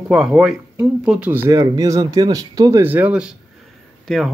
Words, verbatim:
com a R O I um ponto zero. Minhas antenas, todas elas têm a